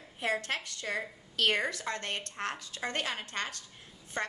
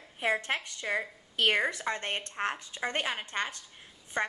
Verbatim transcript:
hair texture, ears, are they attached, are they unattached,